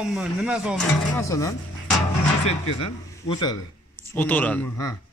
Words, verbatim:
Nima solmoqchi, masalan, shu setkadan o'tadi. O'taveradi. Ha.